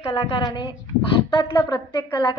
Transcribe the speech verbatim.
कलाकाराने भारतातल्या प्रत्येक कलाकार